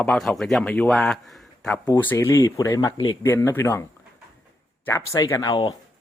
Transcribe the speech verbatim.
บ่าวเฒ่าก็ย้ำให้อยู่ว่าถ้าปูเสรีผู้ใดมักเลขเด่นนะพี่น้องจับใส่กันเอา